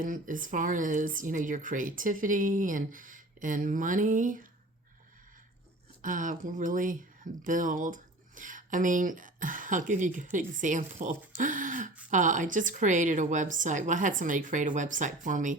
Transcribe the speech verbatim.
And as far as, you know, your creativity and and money uh, will really build. I mean, I'll give you a good example. Uh, I just created a website. Well, I had somebody create a website for me.